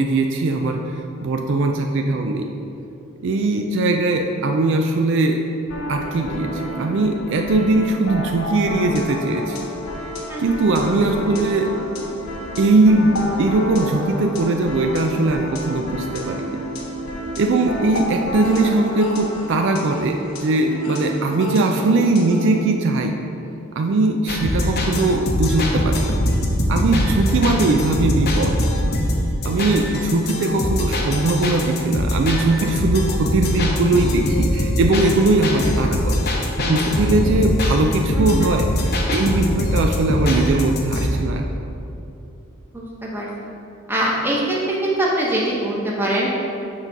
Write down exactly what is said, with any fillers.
দিয়েছি, আমার বর্তমান চাকরিটাও নেই। এই জায়গায় আমি আসলে আটকে গিয়েছি। আমি এতদিন শুধু ঝুঁকি এড়িয়ে যেতে চেয়েছি, কিন্তু আমি আসলে এই এইরকম ঝুঁকিতে পড়ে যাবো এটা আসলে আমি কখনো বুঝতে পারিনি। এবং এই একটা জিনিস আমাকে খুব তাড়া করে যে মানে আমি যে আসলেই নিজে কি চাই আমি সেটা কখনো বুঝতে পারি না। আমি ঝুঁকি মানে ভাবি বিপদ, আমি ঝুঁকিতে কখনো সম্ভাবনা দেখি না, আমি ঝুঁকির শুধু ক্ষতির দিকগুলোই দেখি এবং এগুলোই আমাকে তাড়া করে। ঝুঁকি দিলে যে ভালো কিছু হয় এই বিষয়টা আসলে আমার নিজের মধ্যে আসছে না। বুঝতে পারছি। আ এই ক্ষেত্রে কিন্তু আপনি যেটি করতে পারেন